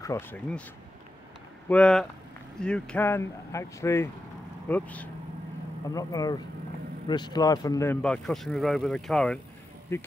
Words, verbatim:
crossings where you can actually, oops, I'm not going to risk life and limb by crossing the road with a current. You